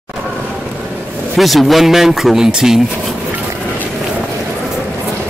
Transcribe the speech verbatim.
Here's a one-man crawling team.